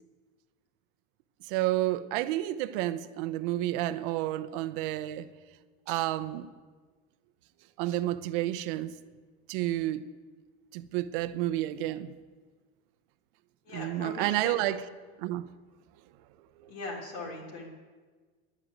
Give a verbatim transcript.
So I think it depends on the movie and on on the um, on the motivations to to put that movie again. I Yeah, don't for know. me And I too. like. Uh-huh. Yeah, sorry to